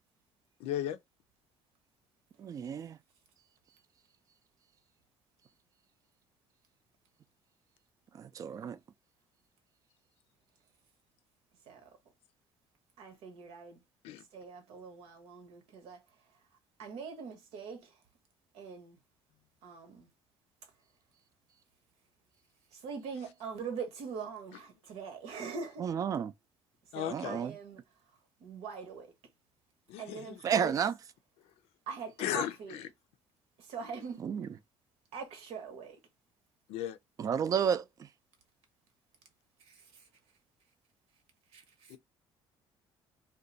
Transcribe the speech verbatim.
Yeah, yeah. Oh, yeah. That's all right. So, I figured I'd stay up a little while longer because I, I made the mistake in um, sleeping a little bit too long today. Oh, no. So oh, okay. I am wide awake. And then Fair enough. I had coffee, so I'm Ooh. extra awake. Yeah. That'll do it.